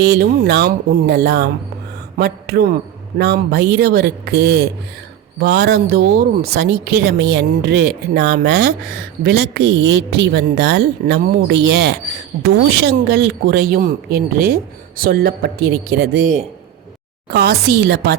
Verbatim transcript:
மேலும் நாம் உண்ணலாம். மற்றும் நாம் பைரவருக்கு வாரந்தோறும் சனிக்கிழமை அன்று நாம் விளக்கு ஏற்றி வந்தால் நம்முடைய தோஷங்கள் குறையும் என்று சொல்லப்பட்டிருக்கிறது. காசியில் பார்த்து